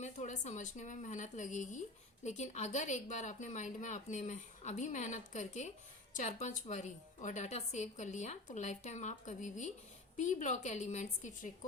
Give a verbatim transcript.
में थोड़ा समझने में मेहनत लगेगी, लेकिन अगर एक बार आपने माइंड में अपने में अभी मेहनत करके चार पांच बारी और डाटा सेव कर लिया तो लाइफ टाइम आप कभी भी पी ब्लॉक एलिमेंट्स की ट्रिक को